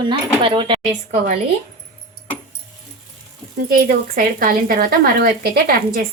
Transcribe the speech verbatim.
పరోటా వేసుకోవాలి. ఇంకా ఇది ఒక సైడ్ కాలిన తర్వాత మరోవైపుకి అయితే టర్న్ చేసి